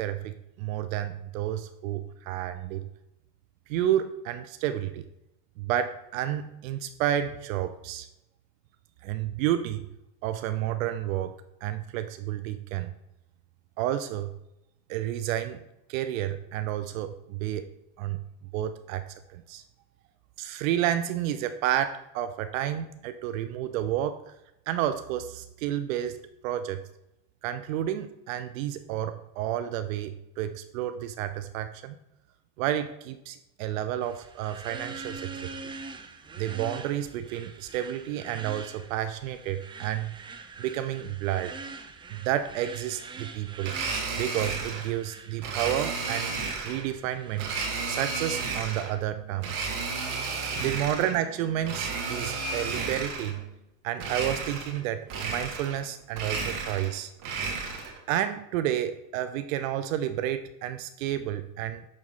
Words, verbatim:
terrific more than those who handle pure and stability, but uninspired jobs and beauty of a modern work and flexibility can also resign career and also be on both acceptance. Freelancing is a part of a time uh, to remove the work and also skill based projects concluding, and these are all the way to explore the satisfaction while it keeps a level of uh, financial security. The boundaries between stability and also passionate and becoming blurred that exists the people because it gives the power and redefinement success on the other terms. The modern achievements is a liberty, and I was thinking that mindfulness and also choice. And today uh, we can also liberate and scale and